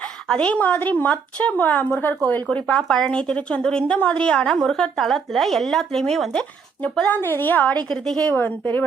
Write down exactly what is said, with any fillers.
அதே மாதிரி மற்ற முருகர் கோயில், குறிப்பாக பழனி, திருச்செந்தூர் இந்த மாதிரியான முருகர் தலத்தில் எல்லாத்துலேயுமே வந்து முப்பதாம் தேதியே ஆடி கிருத்திகை பெரிய